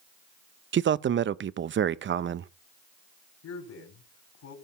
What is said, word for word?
She thought the meadow people very common. Here then